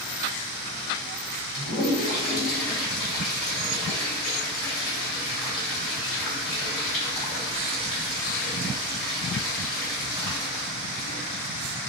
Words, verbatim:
(no speech)